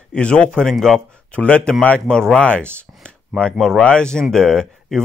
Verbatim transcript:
is opening up to let the magma rise. Magma rising there.